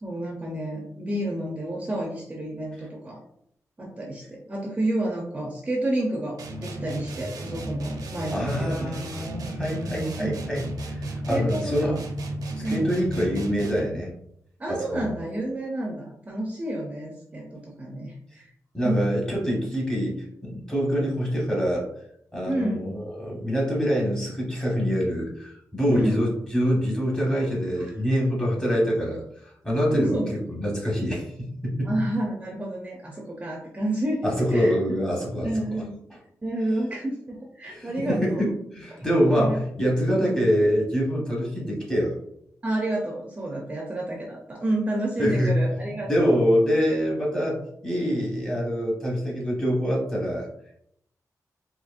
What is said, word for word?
そう、なんかね、ビール飲んで大騒ぎしてるイベントとかあったりして、あと冬はなんかスケートリンクができたりして、どこの前の冬に。ああ、はいはいはいはい。あの、その、スケートリンクは有名だよね。あ、そうなんだ、有名なんだ。楽しいよね、スケートとかね。なんか、ちょっと一時期、東京に越してから、あうん、の、みなとみらいのすぐ近くにある某自動、うん。自動、自動車会社でにねんほど働いたから、あの辺りも結構懐かしい。ああ、なるほどね。あそこかって感じ。あそこ、あそこ、あそこ。うんうん。うん、わかった。ありがとでもまう。あ、ね、八ヶ岳十分楽しんできてよ。あ、ありがとう。そうだった。八ヶ岳だった。うん、楽しんでくる。ありがとでも、で、またいい、あの、旅先の情報あったら